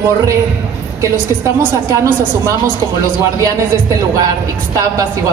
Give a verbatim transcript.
Como red, que los que estamos acá nos asumamos como los guardianes de este lugar, Ixtapas y Guadalajara.